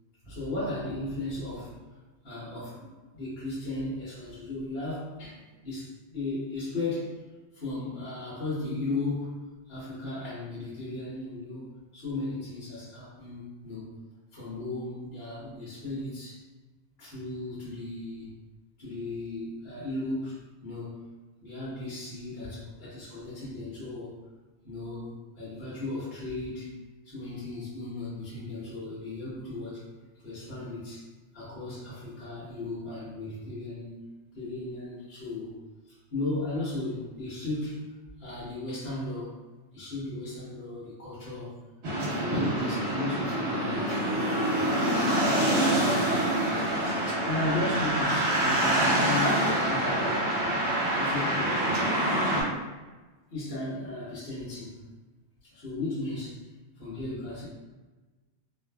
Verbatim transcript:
So what are the influence of uh, of the Christian expansion? So you have this they they spread from uh, across the Europe, Africa and Mediterranean. You know, so many things has happened, you know, from Rome. They are they spread it through to the to the uh, Europe. You know, they have this sea that that is connecting them. So you know, by the virtue of trade, so many things going on between them. So they are able to what to expand it across Africa, Europe, and Mediterranean. Mediterranean. So you know, and also they shaped uh, the Western law. They shaped the Western law, the culture, and many things. And most of it, and most people, Eastern uh, Christianity. So which means from there you can see